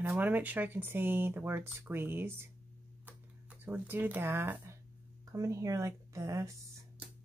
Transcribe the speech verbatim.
And I want to make sure I can see the word squeeze. So we'll do that. Come in here like this.